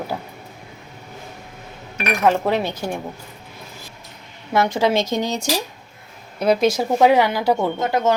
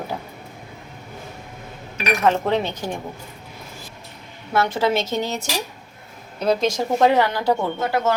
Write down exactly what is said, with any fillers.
দিয়ে ভালো করে মেখে নেব। মাংসটা মেখে নিয়েছি, এবার প্রেসার কুকারে রান্নাটা করবো। একটা গরম